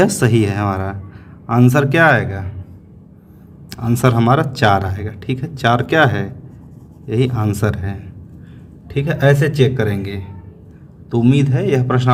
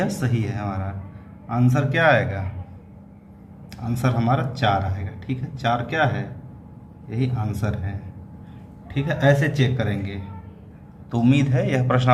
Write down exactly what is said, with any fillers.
सही है हमारा आंसर। क्या आएगा आंसर हमारा चार आएगा। ठीक है, चार क्या है, यही आंसर है। ठीक है, ऐसे चेक करेंगे। तो उम्मीद है यह प्रश्न